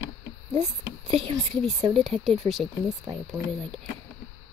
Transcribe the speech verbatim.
This video is gonna be so detected for shaking this fireboard. Like,